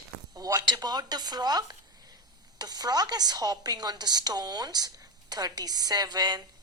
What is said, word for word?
What about the frog? The frog is hopping on the stones. thirty-seven,